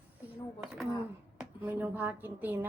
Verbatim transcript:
เมนูบ่สุภาพเมนูพากินตีนนะ